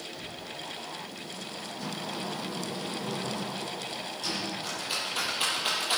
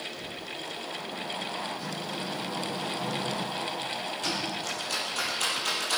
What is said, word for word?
(no speech)